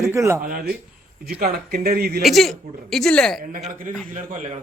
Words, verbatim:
അതായത് ഇജ് കണക്കിന്റെ രീതിയിലാണ് ഇജില്ലേ എണ്ണ കണക്കിന്റെ രീതിയിലാണ് കൊല്ല